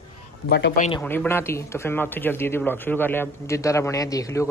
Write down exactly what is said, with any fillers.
But भाई ने हुणे बनाती तो फिर मैं उत्थे जल्दी जल्दी ब्लॉग शुरू कर लिया। जिद्दां दा बनिया देख लियो।